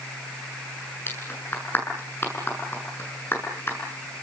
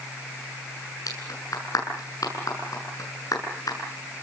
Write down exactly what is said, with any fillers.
(no speech)